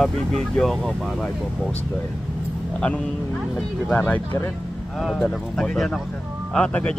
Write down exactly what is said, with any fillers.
Bibidyo ako para ipopost ko eh. Anong nag-ride ka rin? Ano dala mong motor? Taga dyan ako, sir. Ah, taga dyan.